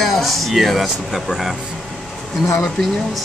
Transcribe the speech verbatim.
Yes. Yeah, that's the pepper half. And jalapenos?